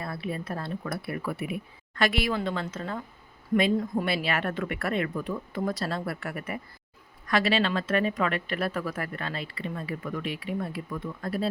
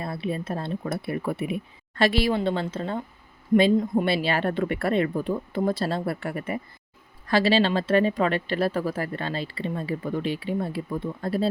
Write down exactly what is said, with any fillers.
ಆಗಲಿ ಅಂತ ನಾನು ಕೂಡ ಕೇಳ್ಕೊತೀನಿ. ಹಾಗೆ ಈ ಒಂದು ಮಂತ್ರನ ಮೆನ್ ವುಮೆನ್ ಯಾರಾದರೂ ಬೇಕಾದ್ರೆ ಹೇಳ್ಬೋದು, ತುಂಬ ಚೆನ್ನಾಗಿ ವರ್ಕ್ ಆಗುತ್ತೆ. ಹಾಗೆಯೇ ನಮ್ಮ ಹತ್ರನೇ ಪ್ರಾಡಕ್ಟ್ ಎಲ್ಲ ತೊಗೋತಾ ಇದ್ದೀರಾ, ನೈಟ್ ಕ್ರೀಮ್ ಆಗಿರ್ಬೋದು, ಡೇ ಕ್ರೀಮ್ ಆಗಿರ್ಬೋದು, ಹಾಗೆಯೇ